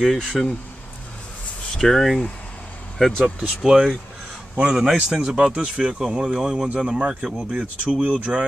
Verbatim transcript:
steering, heads-up display. One of the nice things about this vehicle, and one of the only ones on the market, will be its two-wheel drive.